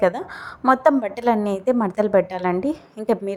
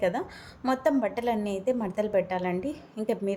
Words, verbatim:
కదా, మొత్తం బట్టలన్నీ అయితే మడతలు పెట్టాలండి. ఇంకా మీరు